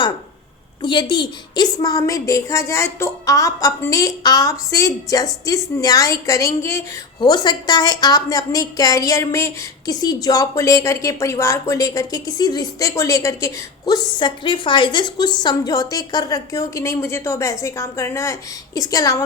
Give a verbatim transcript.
यदि इस माह में देखा जाए तो आप अपने आप से जस्टिस न्याय करेंगे। हो सकता है आपने अपने कैरियर में किसी जॉब को लेकर के, परिवार को लेकर के, किसी रिश्ते को लेकर के कुछ सैक्रिफाइसेस, कुछ समझौते कर रखे हो कि नहीं मुझे तो अब ऐसे काम करना है, इसके अलावा